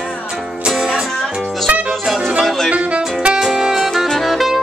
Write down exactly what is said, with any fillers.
This one goes out to my lady.